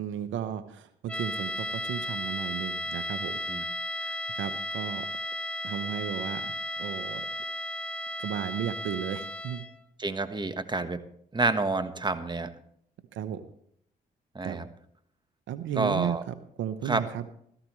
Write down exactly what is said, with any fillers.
ตรงนี้ก็เมื่อคืนฝนตกก็ชุ่มฉ่ำมาหน่อยหนึ่งนะครับผมนะครับก็ทำให้แบบว่าโอ้สบายไม่อยากตื่นเลยจริงครับพี่อากาศแบบน่านอนฉ่ำเลยอะครับผมใช่ครับครับครับอย่างก็นี้นะครับผมเพิ่งครับนะครับ